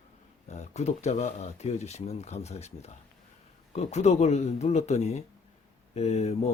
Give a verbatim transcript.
구독자가 되어주시면 감사하겠습니다. 그 구독을 눌렀더니 에, 뭐